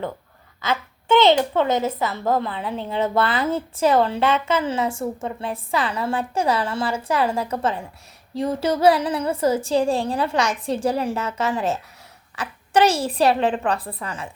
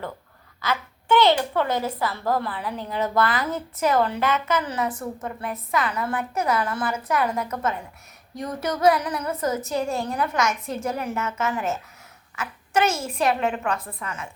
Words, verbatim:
അത്ര എളുപ്പമുള്ളൊരു സംഭവമാണ്. നിങ്ങൾ വാങ്ങിച്ച് ഉണ്ടാക്കാൻ സൂപ്പർ മെസ്സാണ്, മറ്റേതാണ് മറിച്ചാണെന്നൊക്കെ പറയുന്നത്. യൂട്യൂബ് തന്നെ നിങ്ങൾ സെർച്ച് ചെയ്ത് എങ്ങനെ ഫ്ലാക്സ് സീഡ് ജെൽ ഉണ്ടാക്കാമെന്നറിയാം. അത്ര ഈസി ആയിട്ടുള്ളൊരു പ്രോസസ്സാണത്.